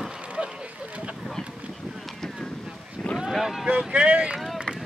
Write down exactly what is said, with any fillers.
Okay.